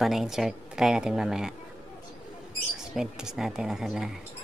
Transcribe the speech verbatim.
na insert, try natin mamaya. Speed test natin, nasa na.